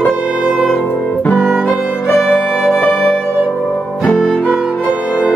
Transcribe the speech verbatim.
(no speech)